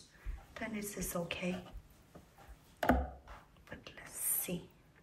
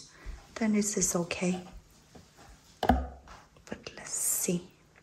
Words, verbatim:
then this is okay. But let's see.